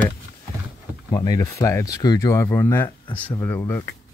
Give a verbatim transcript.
Might need a flathead screwdriver on that. Let's have a little look.